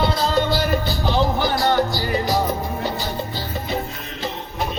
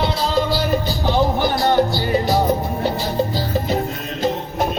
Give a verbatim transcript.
आव्हानाचे